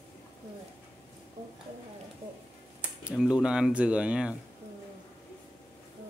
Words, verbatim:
Em luôn đang ăn dừa nha.